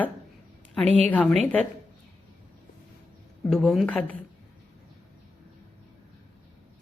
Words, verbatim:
आणि हे घावणे त्यात डुबवून खातात.